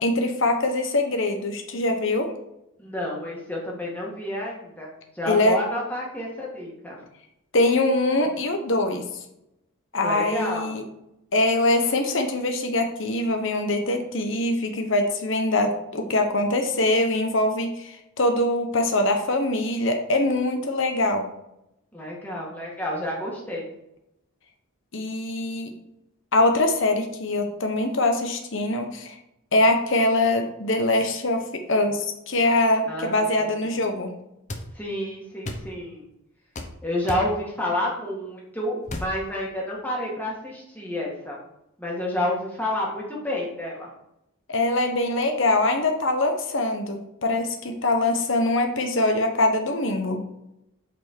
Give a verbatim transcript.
Entre Facas e Segredos, tu já viu? Não, esse eu também não vi ainda. Já Ele vou é... anotar aqui essa dica. Tem o um e o dois. Legal. Aí ela é cem por cento investigativa, vem um detetive que vai desvendar o que aconteceu e envolve todo o pessoal da família. É muito legal. Legal, legal, já gostei. E a outra série que eu também tô assistindo é aquela The Last of Us, que é, a, que é Ah, baseada no jogo. sim, sim, sim. Eu já ouvi falar muito, mas ainda não parei para assistir essa. Mas eu já ouvi falar muito bem dela. Ela é bem legal, ainda tá lançando. Parece que tá lançando um episódio a cada domingo.